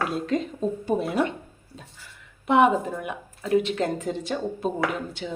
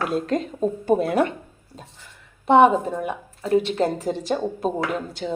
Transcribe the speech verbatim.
ഇതിലേക്ക് ഉപ്പ് വേണം, പാകത്തിനുള്ള രുചിക്കനുസരിച്ച് ഉപ്പ് കൂടി ഒന്ന് ചേർത്ത്